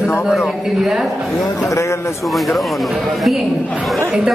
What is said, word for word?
No, pero actividad. Tráiganle su micrófono. Bien.